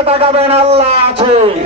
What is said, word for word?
টাকাবেন, আল্লাহ আছে।